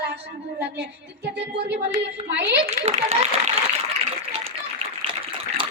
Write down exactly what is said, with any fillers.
आश्रम घेऊ लागले. तितक्यात एक पोरगी म्हणली, माई